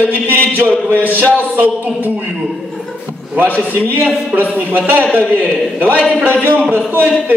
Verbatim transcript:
не передергивая, щалсал тупую. В вашей семье просто не хватает доверия. Давайте пройдем простой